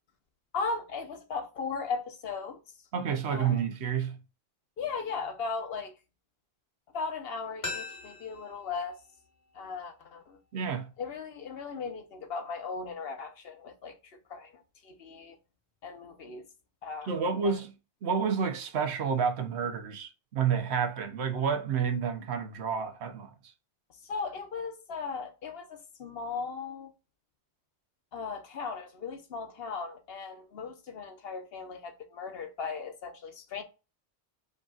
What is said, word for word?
Um, it was about four episodes. Okay, so like a Um, mini series. yeah, yeah, about like about an hour each, maybe a little less. Um, Yeah. it really it really made me think about my own interaction with like true crime T V and movies. So Um, what was and what was like special about the murders when they happened? Like what made them kind of draw headlines? so it was uh it was a small uh town. It was a really small town, and most of an entire family had been murdered by essentially strangers.